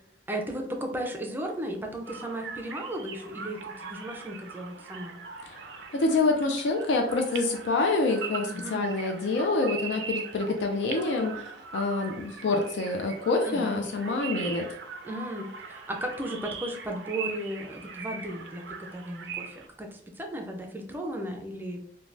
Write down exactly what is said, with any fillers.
А это вот покупаешь зерна и потом ты сама их перемалываешь или это уже машинка делает сама? Это делает машинка, я просто засыпаю их в Мгм. специальный отдел, и вот она перед приготовлением а, порции э, кофе Мгм. сама мелет. М. А как ты уже подходишь к подборе вот воды для приготовления кофе? Какая-то специальная вода, фильтрованная или